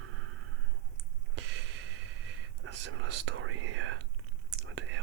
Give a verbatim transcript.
A similar story here. What else?